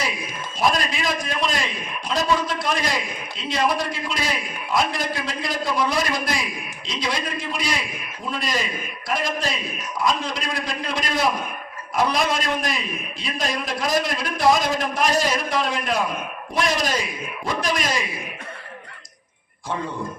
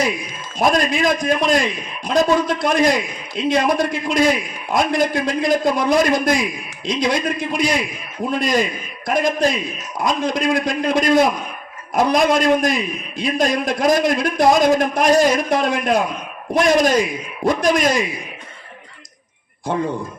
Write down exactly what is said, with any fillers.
மதுரை மீனாட்சி அம்மனை மனப்பொருத்த காளிகை இங்கே அமர்ந்திருக்கக்கூடிய ஆண்களுக்கு பெண்களுக்கு மருளாடி வந்து இங்கே வைத்திருக்கக்கூடிய உன்னுடைய கரகத்தை ஆண்கள் பிரிவிலும் பெண்கள் பிரிவிலும் அருளாக ஆடி வந்து இந்த இரண்டு கரங்களை எடுத்து ஆட வேண்டும் தாயே, எடுத்து ஆட வேண்டாம் உமையவளை உத்தமையை. ஹலோ